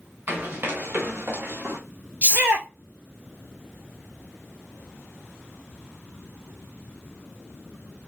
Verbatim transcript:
(no speech)